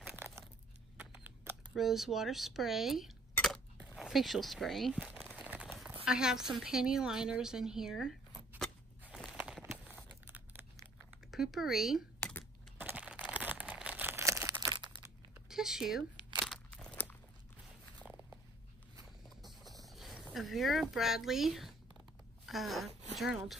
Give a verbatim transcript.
rose water spray, facial spray. I have some penny liners in here. Poopery. Tissue. A Vera Bradley uh, journal